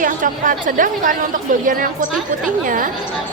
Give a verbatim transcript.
yang coklat sedang kan untuk bagian yang putih-putihnya